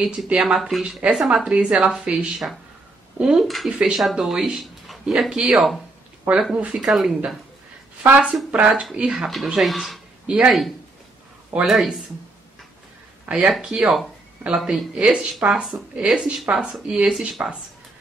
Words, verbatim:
Tem a matriz, essa matriz ela fecha um e fecha dois. E aqui, ó, olha como fica linda. Fácil, prático e rápido, gente. E aí? Olha isso. Aí aqui, ó, ela tem esse espaço, esse espaço e esse espaço.